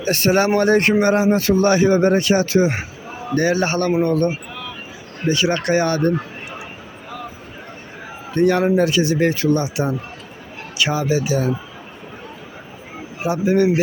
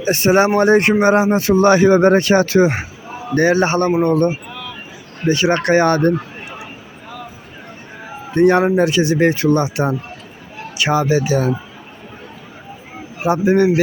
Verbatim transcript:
Esselamu Aleyküm ve Rahmetullahi ve Berekatühü. Değerli halamın oğlu Bekir Akkaya abim, dünyanın merkezi Beytullah'tan, Kabe'den, Rabbimin